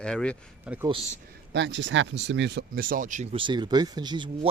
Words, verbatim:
area, and of course that just happens to be Miss Archie Cressida Booth, and she's